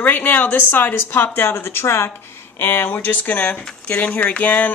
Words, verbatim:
Right now this side is popped out of the track, and we're just going to get in here again